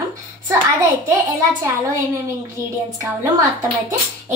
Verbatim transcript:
so అదైతే ఎలా చేయాలో ఏమేమి ఇంగ్రీడియంట్స్ కావాలో మా అత్తమ్మ అయితే